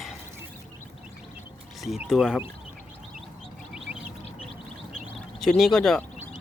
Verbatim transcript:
สี่ตัวครับชุดนี้ก็จะ